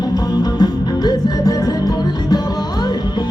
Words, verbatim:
বেঁচে বেঁচে করলি